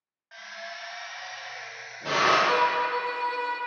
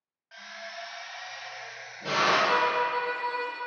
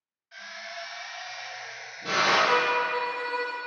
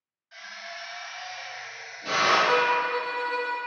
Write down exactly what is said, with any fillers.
(no speech)